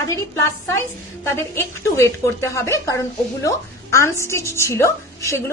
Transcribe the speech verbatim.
যাদেরই plus size তাদের একটু wait করতে হবে, কারণ ওগুলো আনস্টিচ ছিল, সেগুলো